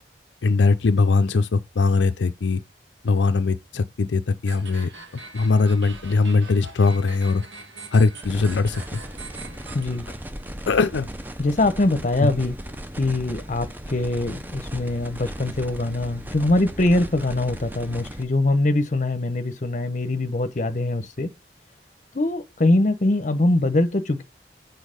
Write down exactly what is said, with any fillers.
Indirectly भगवान से उस वक़्त माँग रहे थे कि भगवान हमें इतनी शक्ति दे ताकि हमें हमारा जो मेंटली हम मेंटली स्ट्रॉन्ग रहें और हर एक चीज़ों से लड़ सकें। जी। जैसा आपने बताया अभी कि आपके उसमें बचपन से वो गाना जो हमारी प्रेयर का गाना होता था मोस्टली जो हमने भी सुना है, मैंने भी सुना है, मेरी भी बहुत यादें हैं उससे। तो कहीं न कहीं अब हम बदल तो चुके